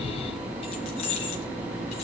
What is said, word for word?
(no speech)